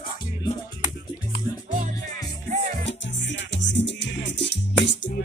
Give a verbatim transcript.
(no speech)